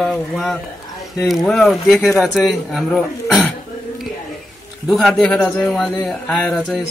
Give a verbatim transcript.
उहाँ त्यही हो देखेर चाहिँ हाम्रो दुःख देखेर चाहिँ उहाँले आएर चाहिँ